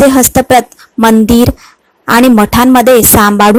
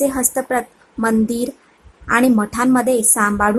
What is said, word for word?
ते हस्तप्रत मंदिर आणि मठांमध्ये सांभाळून